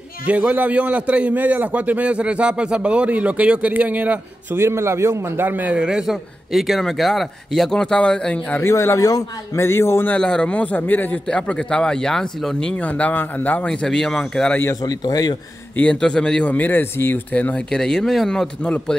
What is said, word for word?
Llegó el avión a las tres y media, a las cuatro y media se regresaba para El Salvador y lo que ellos querían era subirme al avión, mandarme de regreso y que no me quedara. Y ya cuando estaba en, arriba del avión, me dijo una de las hermosas, mire, si usted, ah, porque estaba Yancy, los niños andaban, andaban y se iban a quedar ahí solitos ellos. Y entonces me dijo, mire, si usted no se quiere ir, me dijo, no, no lo puede